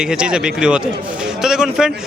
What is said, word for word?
দেখেছি যে বিক্রি হতে। তো দেখুন ফ্রেন্ড,